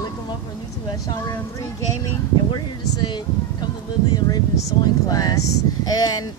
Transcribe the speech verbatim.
Look him up on YouTube at Sean Ram three Gaming. And we're here to say, come to Lily and Raven's sewing class. And